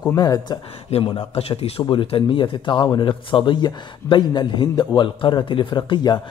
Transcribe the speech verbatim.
التحكمات لمناقشة سبل تنمية التعاون الاقتصادي بين الهند والقارة الإفريقية